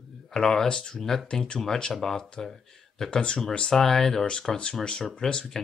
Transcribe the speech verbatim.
allow us to not think too much about uh, the consumer side or consumer surplus. We can